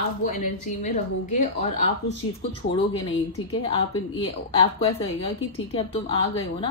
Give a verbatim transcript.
आप वो एनर्जी में रहोगे और आप उस चीज को छोड़ोगे नहीं, ठीक है। आप ये आपको ऐसा लगेगा कि ठीक है अब तुम आ गए हो ना,